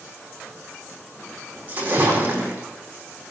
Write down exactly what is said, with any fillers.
(no speech)